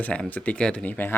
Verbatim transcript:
แถมสติกเกอร์ตัวนี้ไปให้